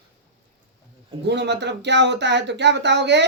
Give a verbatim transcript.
गुण मतलब क्या होता है, तो क्या बताओगे?